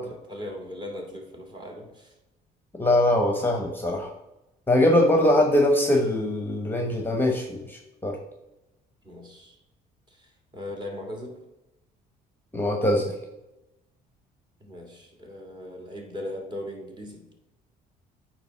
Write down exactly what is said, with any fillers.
إيطاليا مليانة تلف له في عالم. لا لا، هو سهل بصراحة. أنا هجيب لك برضه حد نفس الرينج ده، ماشي مش شرط. ماشي. آه لعيب معتزل. معتزل. ماشي. آه اللعيب ده لعب دوري إنجليزي.